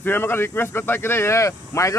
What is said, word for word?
CM का request करता है कि ये माइग्रेंट